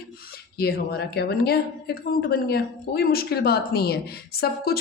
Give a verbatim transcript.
ये हमारा क्या बन गया, अकाउंट बन गया। कोई मुश्किल बात नहीं है, सब कुछ